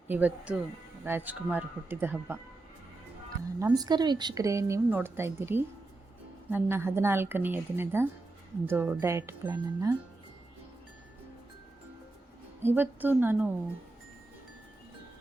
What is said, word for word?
ಇವತ್ತು ರಾಜ್ಕುಮಾರ್ ಹುಟ್ಟಿದ ಹಬ್ಬ. ನಮಸ್ಕಾರ ವೀಕ್ಷಕರೇ, ನೀವು ನೋಡ್ತಾ ಇದ್ದೀರಿ ನನ್ನ ಹದಿನಾಲ್ಕನೆಯ ದಿನದ ಒಂದು ಡಯಟ್ ಪ್ಲ್ಯಾನನ್ನು. ಇವತ್ತು ನಾನು